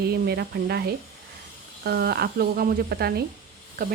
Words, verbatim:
ये मेरा फंडा है। आ, आप लोगों का मुझे पता नहीं,